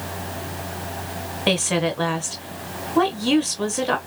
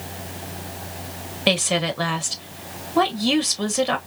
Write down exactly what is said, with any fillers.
They said at last, "What use was it